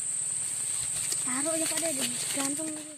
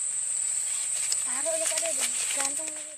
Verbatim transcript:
Taruh aja Pak deh, gantung.